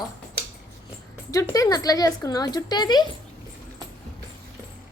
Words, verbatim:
జుట్టు ఏంది అట్లా చేసుకున్నావు? జుట్టు ఏది?